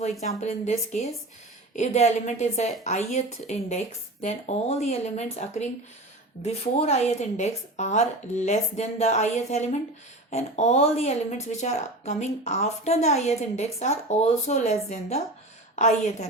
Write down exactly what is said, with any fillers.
For example, in this case, if the element is a ith index, then all the elements occurring before ith index are less than the ith element, and all the elements which are coming after the ith index are also less than the ith element.